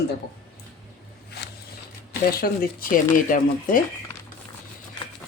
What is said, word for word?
দেব বেসন দিচ্ছি আমি এটার মধ্যে